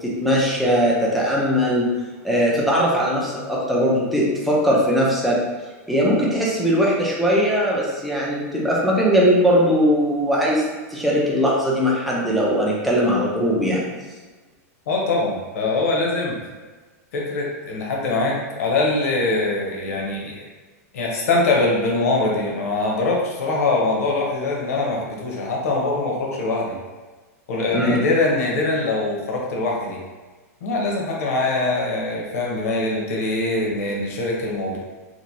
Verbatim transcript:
تتمشى، تتأمل، آآ تتعرّف على نَفْسك أكتر برضه، ت تفكّر في نَفْسك. هي ممكن تحس بالوحدة شوية، بس يعني بتبقى في مكان جميل برضه وعايز تشارك اللحظة دي مع حد لو هنتكلم على group يعني. آه طبعًا، فهو لازم فكرة إن حد معاك على الأقل يعني يعني تستمتع بال بالمغامرة دي. ما جرّبتش الصراحة موضوع لوحدي ده لإن أنا ما حبيتهوش، أنا حتى ما برضه ما باخرجش لوحدي، قل نادرًا، إمم. نادرًا لو خرجت لوحدي دي. لأ لازم حد معايا فاهم دماغي، نبتدي إيه ن نشارك الموضوع.